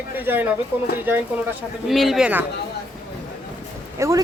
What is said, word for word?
Design হবে, কোন design কোনটার সাথে মিলবে না। এগুলো